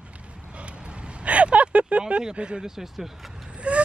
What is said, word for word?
I want to take a picture of this face too.